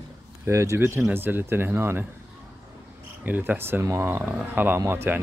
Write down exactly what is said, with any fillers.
فجبتهن نزلتهن هنا قلت احسن ما حرامات يعني.